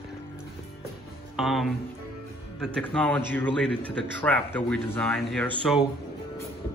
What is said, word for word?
um, the technology related to the trap that we designed here. So